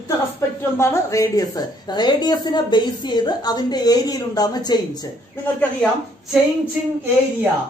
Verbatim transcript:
With respect എന്താണ് radius. റേഡിയസിനെ base ചെയ്ത് അതിന്റെ ഏരിയയിൽ ഉണ്ടാകുന്ന ചേഞ്ച്. നിങ്ങൾക്കറിയാം ചേഞ്ച് ഇൻ ഏരിയ